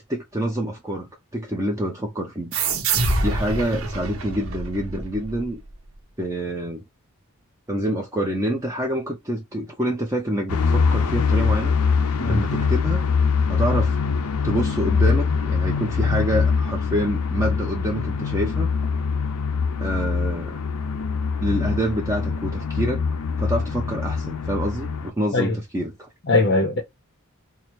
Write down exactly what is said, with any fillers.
تنظم افكارك، تكتب اللي انت بتفكر فيه. دي حاجه ساعدتني جدا جدا جدا في تنظيم افكاري. ان انت حاجه ممكن تكون انت فاكر انك بتفكر فيها بطريقه معينه، لما تكتبها هتعرف تبص قدامك، يعني هيكون في حاجه حرفيا ماده قدامك انت شايفها آه للاهداف بتاعتك وتفكيرك، فتعرف تفكر احسن. فاهم قصدي؟ وتنظم ايوه تفكيرك. ايوه ايوه